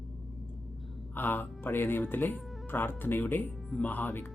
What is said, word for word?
ആ പഴയ നിയമത്തിലെ പ്രാർത്ഥനയുടെ മഹാവ്യക്തി